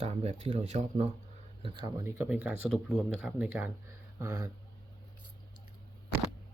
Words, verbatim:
ตามแบบที่เราชอบเนาะนะครับอันนี้ก็เป็นการสรุปรวมนะครับในการ